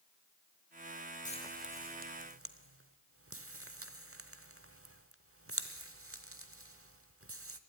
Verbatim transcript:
(no speech)